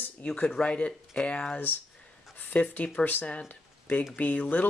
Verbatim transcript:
you could write it as fifty percent big B little